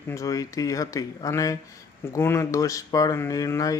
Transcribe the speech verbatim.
જોઈતી હતી અને ગુણ દોષ પર નિર્ણય